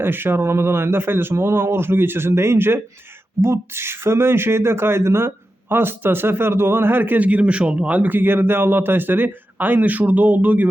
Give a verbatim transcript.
Şehr Ramazan ayında Felyasum onun oruçlu geçirsin deyince bu femen şeyde kaydına hasta, seferde olan herkes girmiş oldu. Halbuki geride Allah Teala'ları aynı şurada olduğu gibi